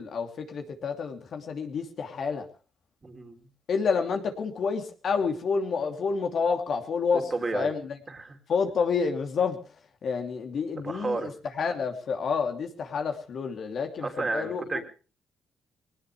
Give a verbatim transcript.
او فكره التلاتة ضد خمسة دي دي استحاله الا لما انت تكون كويس قوي فوق الم... فوق المتوقع فوق الوصف، الطبيعي. فاهم؟ فوق الطبيعي بالظبط. يعني دي دي بخارة استحاله في اه دي استحاله في لول، لكن في اصلا يعني فالو كنت